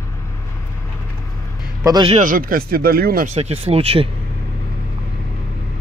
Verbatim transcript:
Подожди, я жидкости долью на всякий случай.